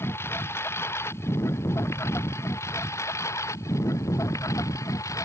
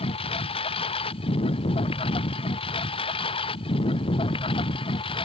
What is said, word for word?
(no speech)